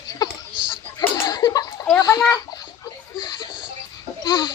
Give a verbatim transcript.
Ayoko na.